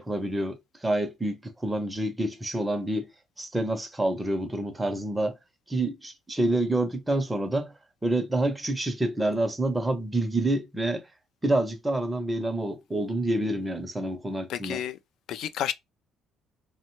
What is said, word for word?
yapılabiliyor. Gayet büyük bir kullanıcı geçmişi olan bir site nasıl kaldırıyor bu durumu tarzındaki şeyleri gördükten sonra da böyle daha küçük şirketlerde aslında daha bilgili ve birazcık da aranan bir eleman ol- oldum diyebilirim yani sana bu konu hakkında. Peki peki kaç